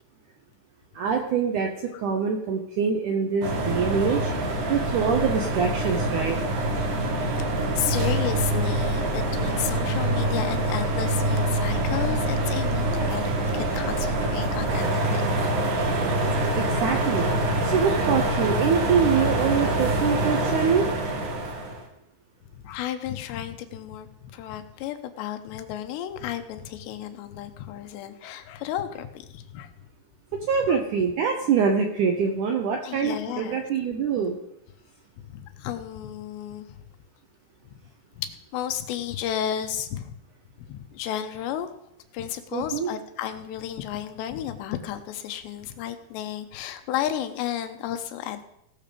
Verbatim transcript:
I think that's a common complaint in this day and age with all the distractions, right? Seriously, between social media and endless news cycles, it's even harder to concentrate on anything. Exactly. So what about you? Anything new on your personal growth journey? I've been trying to be more proactive about my learning. I've been taking an online course in photography. Photography. That's another creative one. What kind of photography Yes. you do? Um, Mostly just general principles, but Mm-hmm. I'm really enjoying learning about compositions, lighting, lighting, and also editing.